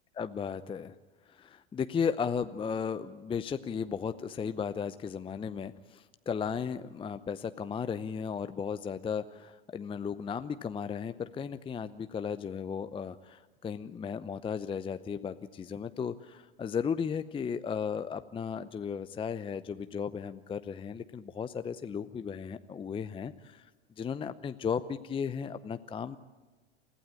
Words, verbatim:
क्या बात है! देखिए अ, ब बेशक ये बहुत सही बात है आज के ज़माने में कलाएँ अ, पैसा कमा रही हैं और बहुत ज़्यादा इनमें लोग नाम भी कमा रहे हैं, पर कहीं न कहीं आज भी कला जो है वो अ, कहीं में मोहताज रह जाती है बाकी चीज़ों में। तो ज़रूरी है कि अ, अपना जो व्यवसाय है, जो भी जॉब है हम कर रहे हैं, लेकिन बहुत सारे ऐसे लोग भी बहे हैं हुए हैं, जिन्होंने अपने जॉब भी किए हैं, अपना काम